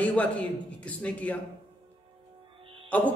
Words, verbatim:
हुआ कि किसने किया। अब